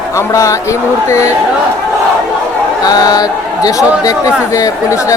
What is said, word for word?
আমরা এই মুহূর্তে যেসব দেখতেছি যে পুলিশরা